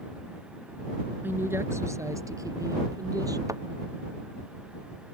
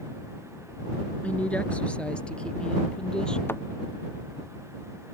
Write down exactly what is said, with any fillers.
I need exercise to keep me in condition.